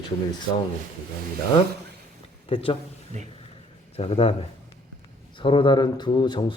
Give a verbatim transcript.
조밀성 이렇게 합니다. 됐죠? 네. 자, 그 다음에 서로 다른 두 정수